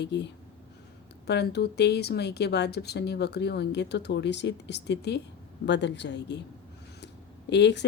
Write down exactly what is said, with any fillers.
जाएगी। परंतु तेईस मई के बाद जब शनि वक्री होंगे तो थोड़ी सी स्थिति बदल जाएगी। एक से